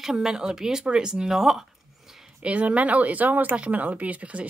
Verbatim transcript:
a mental abuse, but it's not. It's a mental, it's almost like a mental abuse because it's